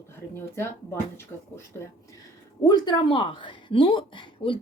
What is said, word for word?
гривень. Оця баночка коштує. Ультрамаг. Ну,